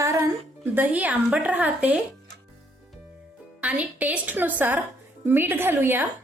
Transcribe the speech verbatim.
कारण दही आंबट राहते. आणि टेस्ट नुसार मीठ घालूया.